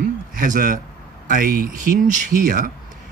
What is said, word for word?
has a, a hinge here